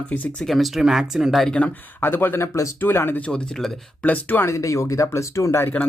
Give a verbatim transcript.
Physics chemistry മാത്സിന് ഉണ്ടായിരിക്കണം. അതുപോലെ തന്നെ പ്ലസ് ടുവിലാണ് ഇത് ചോദിച്ചിട്ടുള്ളത്. പ്ലസ് ടു ആണ് ഇതിൻ്റെ യോഗ്യത. പ്ലസ് ടു ഉണ്ടായിരിക്കണം.